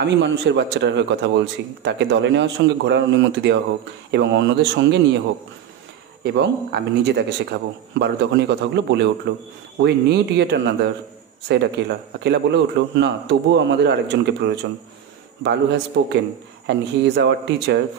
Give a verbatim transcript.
আমি মানুষের বাচ্চাটার হয়ে কথা বলছি, তাকে দলে নেওয়ার সঙ্গে ঘোরার অনুমতি দেওয়া হোক এবং অন্যদের সঙ্গে নিয়ে হোক, এবং আমি নিজে তাকে শেখাবো। বালু তখন এই কথাগুলো বলে উঠল। We need yet another, shed আকেলা। আকেলা বলে উঠল, না, তবুও আমাদের আরেকজনকে প্রয়োজন। বালু has spoken and he is our teacher